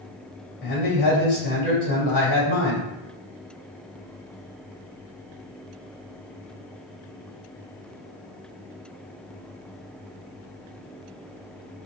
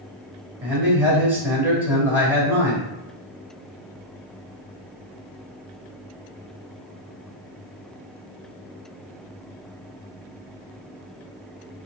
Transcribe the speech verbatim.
Andy had his standards and I had mine.